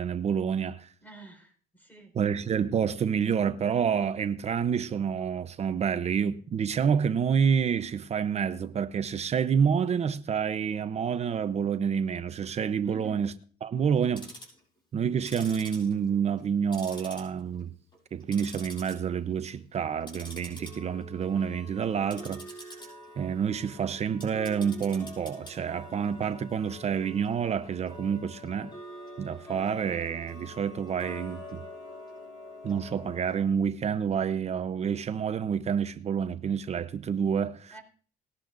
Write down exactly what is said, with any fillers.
nel Bologna, Ah, sì, quale sia il posto migliore, però entrambi sono, sono belli. Io- diciamo che noi si fa in mezzo perché se sei di Modena stai a Modena o a Bologna di meno, se sei di Bologna stai a Bologna. Noi che siamo in a Vignola, mm, che quindi siamo in mezzo alle due città, abbiamo venti chilometri da una e venti dall'altra, eh, noi si fa sempre un po' e un po', cioè a qua- a parte quando stai a Vignola, che già comunque ce n'è da fare, di solito vai, non so, magari un weekend vai a, esci a Modena, un weekend esci a Bologna, quindi ce l'hai tutte e due,